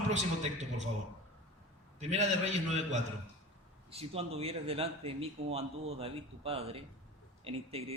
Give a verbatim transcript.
Próximo texto, por favor. Primera de Reyes nueve cuatro. Si tú anduvieras delante de mí como anduvo David tu padre, en integridad